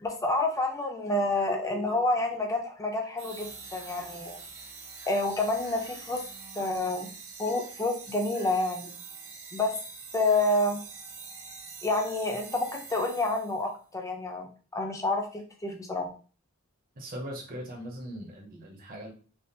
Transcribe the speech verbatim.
بس اعرف عنه ان ان هو يعني مجال مجال حلو جدا يعني. آه، وكمان فيه فلوس، آه، فرو- فلوس جميلة يعني. بس آه، يعني انت ممكن تقولي عنه اكتر يعني. انا مش عارف فيه كتير بصراحة. السايبر سكيورتي عامة ال- الحاجة